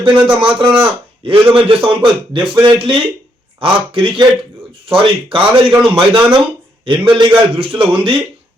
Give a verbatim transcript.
చెప్పినంత మాత్రాన ఏదో మేము చేస్తాం అనుకో. డెఫినెట్లీ ఆ క్రికెట్ సారీ కాలేజీ గ్రౌండ్ మైదానం ఎమ్మెల్యే గారి దృష్టిలో ఉంది.